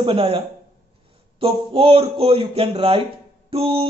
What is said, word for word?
बनाया, तो फोर को यू कैन राइट टू